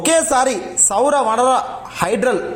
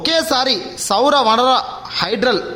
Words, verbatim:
ఒకేసారి సౌర వనర హైడ్రల్